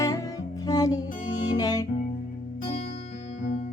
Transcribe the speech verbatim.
(no speech)